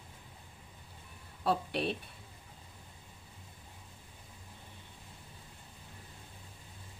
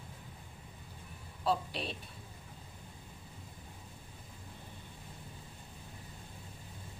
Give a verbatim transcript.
octet,